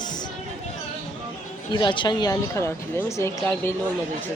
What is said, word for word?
İri açan yerli karanfillerimiz renkler belli olmadığı için